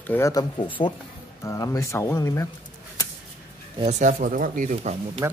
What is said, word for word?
tới tấm cổ phốt là năm mươi sáu xăng ti mét. Xe vừa các bác đi từ khoảng một mét